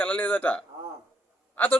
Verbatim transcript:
వెళ్ళలేదట. అతడు